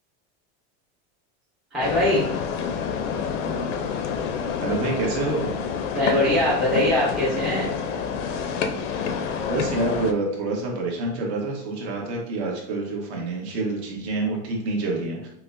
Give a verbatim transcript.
हाय भाई। हेलो भाई, कैसे हो? मैं बढ़िया, आप बताइए आप कैसे हैं। बस यार, थोड़ा सा परेशान चल रहा था। सोच रहा था कि आजकल जो फाइनेंशियल चीजें हैं वो ठीक नहीं चल रही हैं।